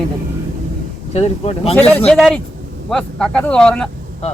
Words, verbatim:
शेजारी प्लॉट शेजारी बस काकाच वावर ना.